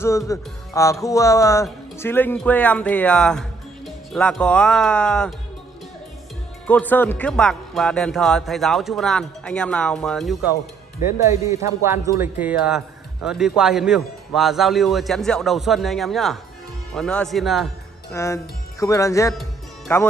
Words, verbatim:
Ở khu uh, Chí Linh quê em thì uh, là có uh, côn sơn kiếp bạc và đền thờ thầy giáo Chu Văn An. Anh em nào mà nhu cầu đến đây đi tham quan du lịch thì uh, uh, đi qua Hiền Miêu và giao lưu chén rượu đầu xuân anh em nhá. Còn nữa xin uh, uh, không biết là hết. Cảm ơn.